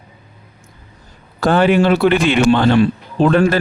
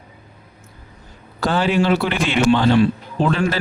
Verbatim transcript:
കാര്യങ്ങൾക്കൊരു തീരുമാനം ഉടൻ തന്നെ